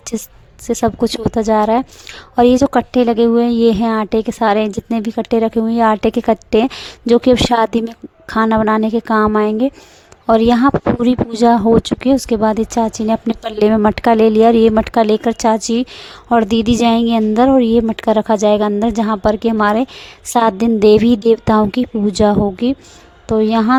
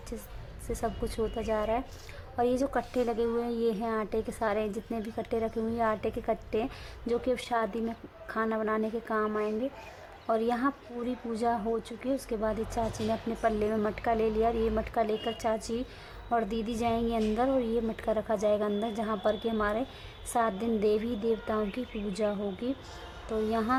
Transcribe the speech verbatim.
जिससे सब कुछ होता जा रहा है। और ये जो कट्टे लगे हुए हैं ये हैं आटे के, सारे जितने भी कट्टे रखे हुए हैं ये आटे के कट्टे हैं जो कि अब शादी में खाना बनाने के काम आएंगे। और यहाँ पूरी पूजा हो चुकी है। उसके बाद ये चाची ने अपने पल्ले में मटका ले लिया और ये मटका लेकर चाची और दीदी जाएंगे अंदर और ये मटका रखा जाएगा अंदर, जहाँ पर कि हमारे सात दिन देवी देवताओं की पूजा होगी। तो यहाँ